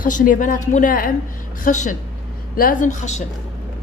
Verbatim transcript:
خشن يا بنات، مو ناعم، خشن، لازم خشن.